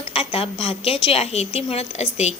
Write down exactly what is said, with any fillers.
आता भाग्या जी आहे ती म्हणत असते